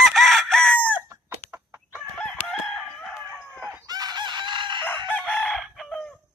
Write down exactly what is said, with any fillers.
(no speech)